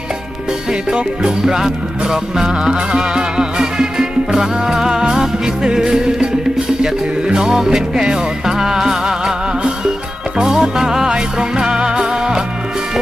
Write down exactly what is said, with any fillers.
ให้ตกหลุมรักหรอกนารักที่ซื่อจะถือน้องเป็นแก้วตาขอตายตรงหน้า